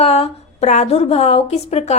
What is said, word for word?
का प्रादुर्भाव किस प्रकार